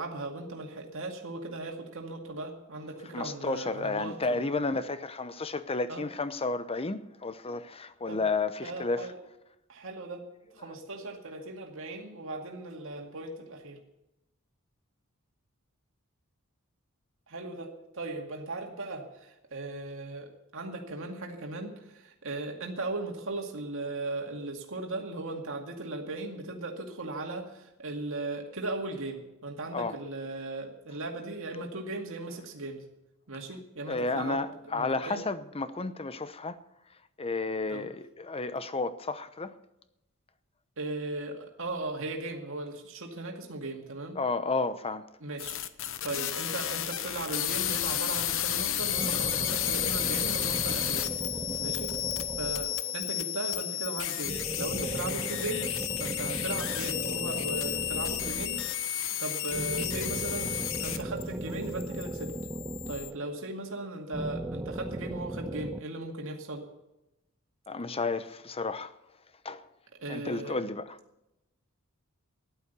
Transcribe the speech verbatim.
تلعبها وانت ما لحقتهاش، هو كده هياخد كام نقطة بقى؟ عندك فكرة عن خمستاشر عن يعني النقط؟ تقريبا، انا فاكر خمستاشر تلاتين اه خمسة واربعين، ولا طب ولا في حلو اختلاف؟ حلو حلو ده خمستاشر تلاتين اربعين وبعدين ال- البوينت الأخير. حلو ده. طيب انت عارف بقى، آه عندك كمان حاجة كمان. آه انت اول ما تخلص ال- السكور ده اللي هو انت عديت ال اربعين، بتبدأ تدخل على ال- كده اول جيم. وانت عندك اه. ال- اللعبة دي يا اما اتنين جيمز يا اما ستة جيمز، ماشي؟ يا اما انت آه، بتلعب انا على مرتين. حسب ما كنت بشوفها، آه، اه آه، اشواط صح كده. اه اه آه، هي جيم، هو الشوط هناك اسمه جيم، تمام. اه اه فهمت. ماشي. طيب انت انت بتلعب الجيم، بيبقى عباره عن كام نقطه؟ اللي هم خمسة عشر نقطه الجيم والنقطه الاخيره، ماشي؟ فانت جبتها يبقى انت كده معاك جيم. لو انت بتلعب مرتين فانت هتلعب جيم اللي هو آه، تلعبه جيمين. طب سي مثلا انت خدت الجيمين يبقى انت كده كسبت. طيب لو سي مثلا انت انت خدت جيم وهو خد جيم، ايه اللي ممكن يحصل؟ لا، مش عارف بصراحة، انت اللي تقول لي آه، بقى.